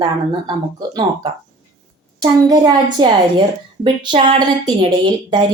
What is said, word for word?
എന്താണെന്ന് നമുക്ക് നോക്കാം. ശങ്കരാചാര്യർ ഭിക്ഷാടനത്തിനിടയിൽ